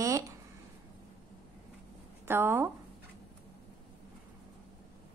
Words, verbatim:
โต๊ะ